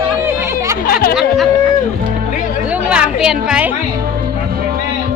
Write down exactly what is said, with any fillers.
ลุงหว่างเปลี่ยนไป